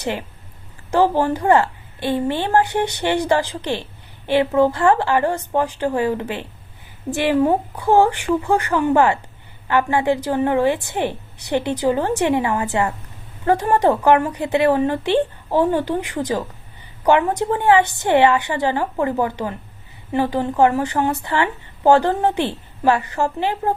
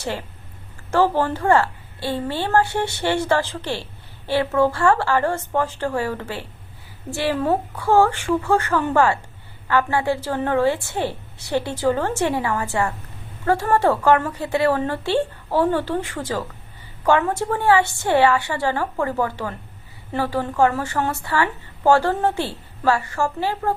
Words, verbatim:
তো বন্ধুরা, এই মে মাসের শেষ দশকে এর প্রভাব আরও স্পষ্ট হয়ে উঠবে। যে মুখ্য শুভ সংবাদ আপনাদের জন্য রয়েছে সেটি চলুন জেনে নেওয়া যাক। প্রথমত, কর্মক্ষেত্রে উন্নতি ও নতুন সুযোগ। কর্মজীবনে আসছে আশাজনক পরিবর্তন। নতুন কর্মসংস্থান, পদোন্নতি বা স্বপ্নের